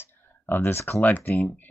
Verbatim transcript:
of this collecting